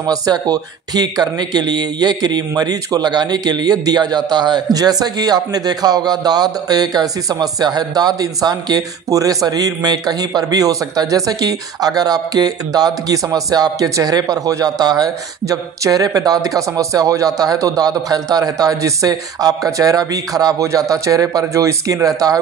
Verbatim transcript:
समस्या को ठीक करने के लिए ये क्रीम मरीज को लगाने के लिए दिया जाता है। जैसा कि आपने देखा होगा, दाद एक ऐसी समस्या है, दाद इंसान के पूरे शरीर में कहीं पर भी हो सकता है। जैसे कि अगर आपके दाद की समस्या आपके चेहरे पर हो जाता है, जब चेहरे पे दाद का समस्या हो जाता है तो दाद फैलता रहता है, जिससे आपका चेहरा भी खराब हो जाता है। चेहरे पर जो स्किन रहता है